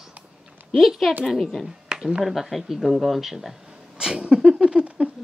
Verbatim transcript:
هیچ گپ نمیزنه. جنبار بخیر که گنگان شده.